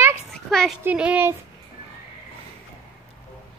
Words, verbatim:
Next question is,